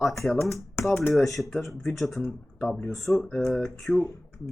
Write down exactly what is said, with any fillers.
atayalım. W eşittir widget'ın W'su. E, Q